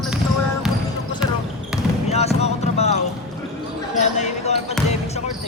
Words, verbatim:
Nagpawala ng condition ko, sir. Pinasok akong trabaho. Kaya nahimik ako ng pandemic sa court, eh.